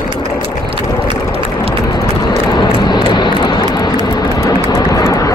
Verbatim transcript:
(no speech)